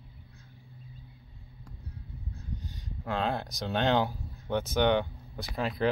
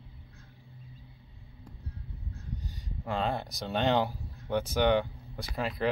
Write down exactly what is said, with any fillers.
All right, so now let's uh let's crank her up.